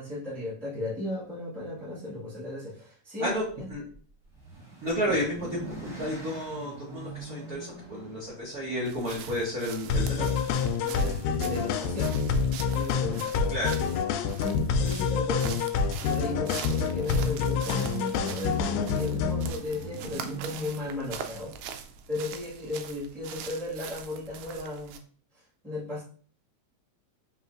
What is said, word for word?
cierta libertad creativa para, para, para hacerlo, pues se le hace. Sí, ah, no, no, claro, y al mismo tiempo hay dos, dos mundos que son interesantes, pues la cerveza y el como puede ser el, el de la claro. Pero sí es divertido tener latas bonitas nuevas en el paso.